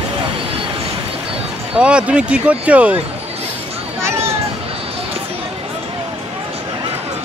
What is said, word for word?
ও তুমি কি করছো?